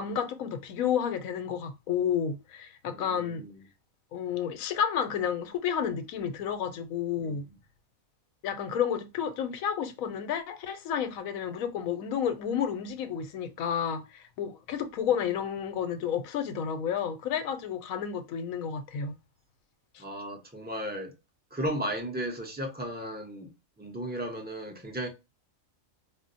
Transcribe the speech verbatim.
남과 쪼끔 더 비교하게 되는 것 같고 약간 음. 어 시간만 그냥 소비하는 느낌이 들어 가지고 약간 그런 거 좀 표 좀 피하고 싶었는데 헬스장에 가게 되면 무조건 뭐 운동을 몸을 움직이고 있으니까 뭐 계속 보거나 이런 거는 좀 없어지더라고요. 그래 가지고 가는 것도 있는 것 같아요. 아, 정말 그런 마인드에서 시작한 운동이라면은 굉장히